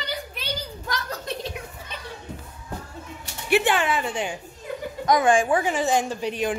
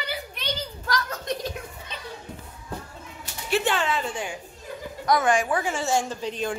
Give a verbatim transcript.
This baby's butt in your face. Get that out of there. All right, we're gonna end the video.